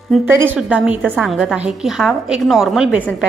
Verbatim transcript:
तरीसुद्धा मी इथं सांगत आहे की हा एक नॉर्मल बेसन